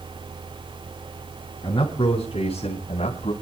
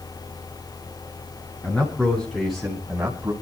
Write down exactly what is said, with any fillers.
Anak Rose, Jason, anak Brooke,